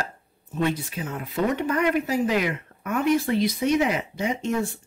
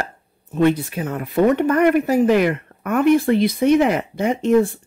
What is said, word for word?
we just cannot afford to buy everything there. Obviously, you see that. That is